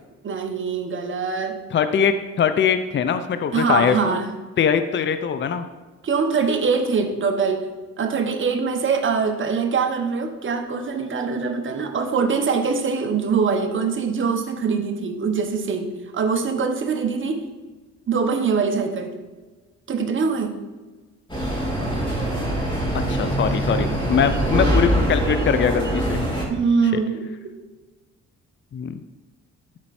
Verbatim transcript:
नहीं गलत। Thirty eight thirty eight थे ना उसमें टोटल हाँ टायर्स। हाँ। तेरह तेरह तो होगा ना। क्यों थर्टी एट थे टोटल। थर्टी एट में से अ, पहले क्या कर रहे हो, क्या कौन सा निकाल रहे हो जरा बताना। और फोर्टीन साइकिल से वो वाली कौन सी जो उसने खरीदी थी उस जैसे सेम, और वो उसने कौन सी खरीदी थी, दो पहिए वाली साइकिल। तो कितने हुए। अच्छा सॉरी सॉरी, मैं मैं पूरी कैलकुलेट कर गया गलती से। हम्म। शिट।